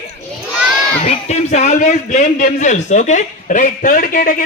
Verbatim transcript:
Victims always blame themselves. Okay, right. Third category.